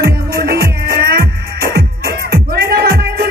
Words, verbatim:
(no speech)